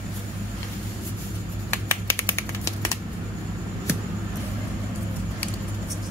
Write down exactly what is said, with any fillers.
(no speech)